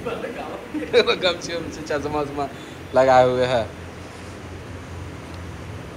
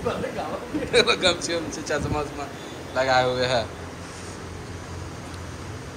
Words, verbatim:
गमछे उमछे चश्मा उश्मा लगाए हुए हैं।